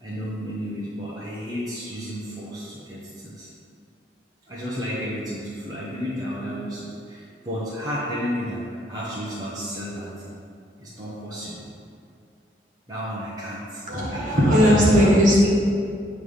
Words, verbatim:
I don't know any which, but I hate using force to get things. I just like everything to flow. I believe there are other ways to, but her telling me that I have to use her to sell that is not possible. That one I can't. I You cannot. love spicy.